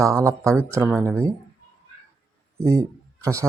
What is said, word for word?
చాలా పవిత్రమైనది. ఈ ప్రసాదం